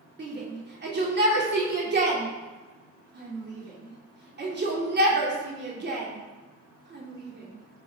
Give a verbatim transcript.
Leaving, and you'll never see me again. I'm leaving, and you'll never see me again.